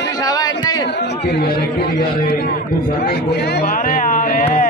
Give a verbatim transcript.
Clear, clear,